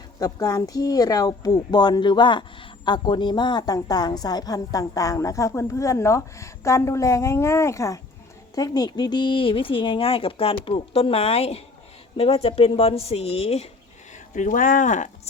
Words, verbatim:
กับการที่เราปลูกบอนหรือว่าอะโกนิมาต่างๆสายพันธุ์ต่างๆนะคะเพื่อนๆเนาะการดูแลง่ายๆค่ะเทคนิคดีๆวิธีง่ายๆกับการปลูกต้นไม้ไม่ว่าจะเป็นบอนสีหรือว่า